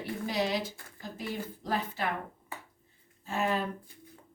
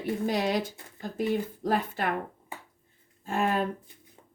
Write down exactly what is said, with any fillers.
you've made of being left out. Um,